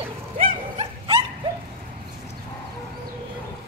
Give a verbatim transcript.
(no speech)